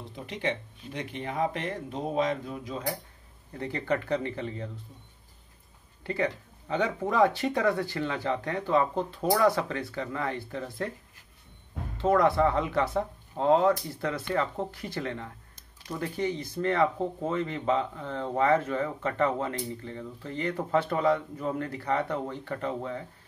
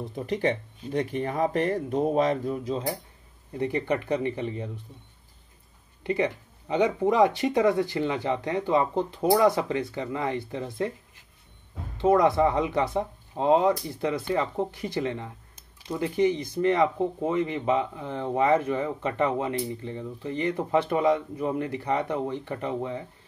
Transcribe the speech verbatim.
दोस्तों, ठीक है। देखिए यहाँ पे दो वायर जो जो है देखिए कट कर निकल गया दोस्तों, ठीक है। अगर पूरा अच्छी तरह से छीलना चाहते हैं तो आपको थोड़ा सा प्रेस करना है, इस तरह से थोड़ा सा हल्का सा, और इस तरह से आपको खींच लेना है। तो देखिए इसमें आपको कोई भी वायर जो है वो कटा हुआ नहीं निकलेगा दोस्तों। ये तो फर्स्ट वाला जो हमने दिखाया था वही कटा हुआ है,